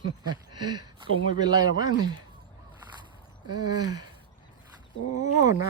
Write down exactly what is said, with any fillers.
คงไม่เป็นไรหรอกมั้งนี่เออโอ้น้